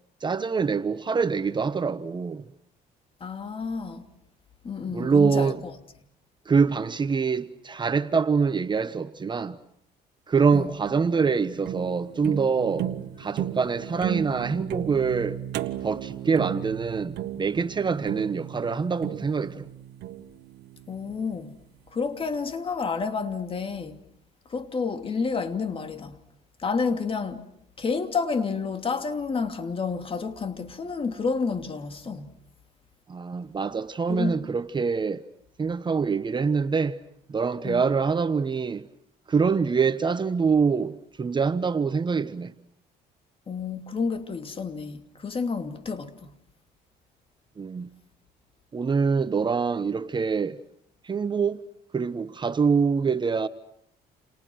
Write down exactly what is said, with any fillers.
짜증을 내고 화를 내기도 하더라고. 아, 음, 음, 뭔지 알 물론 것 같아. 그 방식이 잘했다고는 얘기할 수 없지만 그런 음, 과정들에 있어서 좀 더 가족 간의 사랑이나 행복을 더 깊게 만드는 매개체가 되는 역할을 한다고도 생각이 들어. 오, 그렇게는 생각을 안 해봤는데, 그것도 일리가 있는 말이다. 나는 그냥 개인적인 일로 짜증난 감정을 가족한테 푸는 그런 건 줄 알았어. 아, 맞아. 처음에는 음, 그렇게 생각하고 얘기를 했는데 너랑 음. 대화를 하다 보니 그런 류의 짜증도 존재한다고 생각이 드네. 어, 그런 게 또 있었네. 그 생각은 못 해봤다. 음. 오늘 너랑 이렇게 행복 그리고 가족에 대한